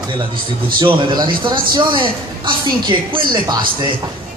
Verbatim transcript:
della distribuzione e della ristorazione affinché quelle paste